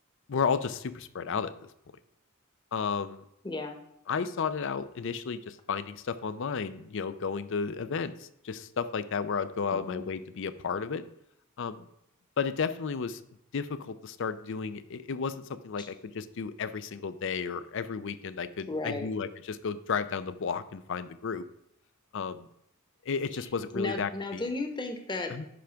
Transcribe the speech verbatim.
We're all just super spread out at this point. Um, I sought it out initially just finding stuff online, you know, going to events, just stuff like that where I'd go out of my Mhm. way to be a part of it. Um, but it definitely was difficult to start doing it. It wasn't something like I could just do every single day or every weekend I could I Right. knew I could just go drive down the block and find the group. Um, it it just wasn't really Now that now do easy. you think that Mhm.